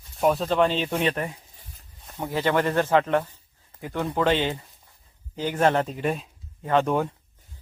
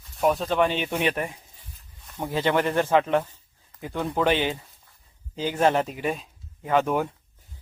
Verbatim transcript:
पावसाचं पाणी इथून येतं आहे, मग ह्याच्यामध्ये जर साठलं तिथून पुढं येईल. एक झाला तिकडे, ह्या दोन,